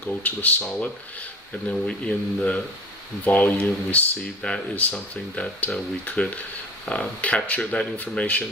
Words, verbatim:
go to the solid, and then we in the volume we see that is something that uh, we could uh, capture that information